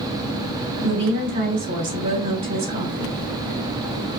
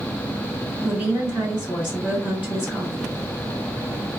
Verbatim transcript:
Moving and Titus Morrison wrote home to his coffee.